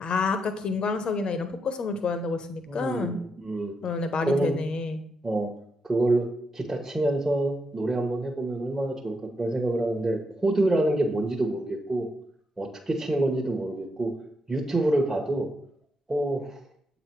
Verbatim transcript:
아 아까 김광석이나 이런 포크송을 좋아한다고 했으니까 음 음. 그러네. 말이 그러면 되네. 어 그걸로 기타 치면서 '노래 한번 해 보면 얼마나 좋을까.' 그런 생각을 하는데 코드라는 게 뭔지도 모르겠고 어떻게 치는 건지도 모르겠고 유튜브를 봐도 어